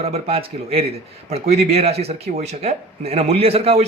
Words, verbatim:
બરાબર પાંચ કિલો એ રીતે, પણ કોઈ દી બે રાશિ સરખી હોઈ શકે ને, એના મૂલ્ય સરખા હોય